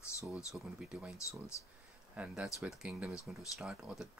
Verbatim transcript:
souls who are going to be divine souls, and that's where the kingdom is going to start, or the